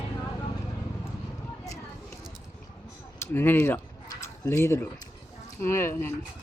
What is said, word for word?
နည်းနည်းလေးတော့လေးတယ်လို့ဟုတ်တယ်